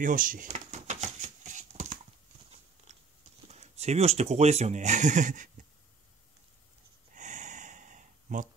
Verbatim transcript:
背拍子。背拍子ってここですよね。全